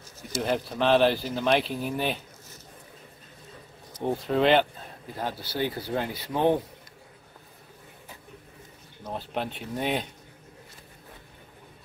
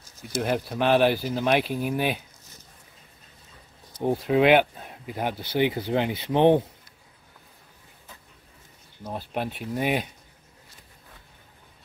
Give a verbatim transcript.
We do have tomatoes in the making in there all throughout. A bit hard to see because they're only small. Nice bunch in there.